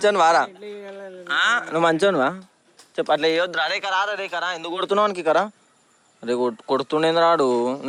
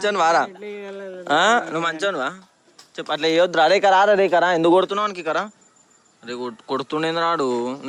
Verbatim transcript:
వారా నువ్వు మంచోనువా చెప్పు. అట్లా వేయొద్దు. అదే కరా అదే కరా ఎందుకు కొడుతున్నావు అనికి కరా? అరే కొడుతుండేంది రాడు.